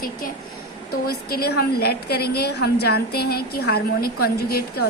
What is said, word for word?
ठीक है। तो इसके लिए हम लेट करेंगे। हम जानते हैं कि हार्मोनिक कॉन्जुगेट क्या